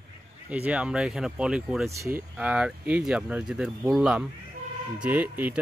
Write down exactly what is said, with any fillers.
এই যে আমরা এখানে পলি করেছি। আর এই যে আপনারা যেদের বললাম যে এইটা